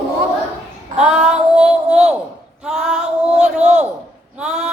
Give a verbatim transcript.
อโอโอทาโอโทงอ